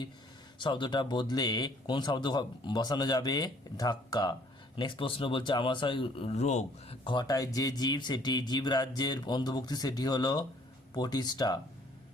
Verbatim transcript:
শব্দটা বদলে কোন শব্দ বসানো যাবে? ধাক্কা। নেক্সট প্রশ্ন বলছে আমাশয় রোগ ঘটায় যে জীব সেটি জীব রাজ্যের অন্তর্ভুক্তি সেটি হলো প্রোটিস্টা।